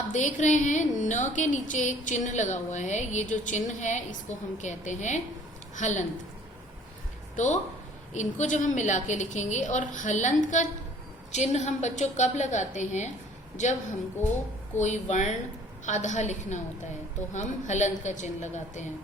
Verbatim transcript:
आप देख रहे हैं न के नीचे एक चिन्ह लगा हुआ है, ये जो चिन्ह है इसको हम कहते हैं हलंत। तो इनको जब हम मिला के लिखेंगे, और हलंत का चिन्ह हम बच्चों कब लगाते हैं, जब हमको कोई वर्ण आधा लिखना होता है तो हम हलंत का चिन्ह लगाते हैं।